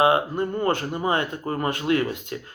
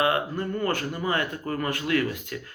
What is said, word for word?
не може, немає такої можливості.